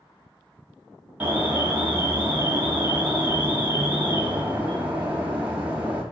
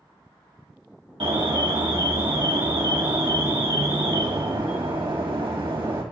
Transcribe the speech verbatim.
(no speech)